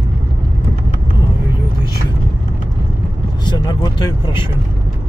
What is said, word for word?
Ovi ljudi će se nagotaju prašinu.